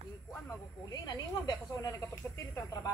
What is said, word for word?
Kuan magukuli na niwang ba ko sa una nagkatugsatir itang trabaho.